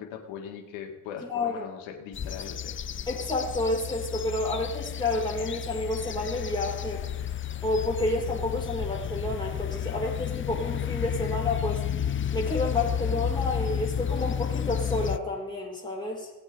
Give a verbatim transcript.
que te apoyen y que puedas por lo menos, Claro. no sé, distraerte. Exacto, es esto, pero a veces, claro, también mis amigos se van de viaje, o porque ellos tampoco son de Barcelona, entonces a veces tipo un fin de semana pues me quedo en Barcelona y estoy como un poquito sola también, ¿sabes?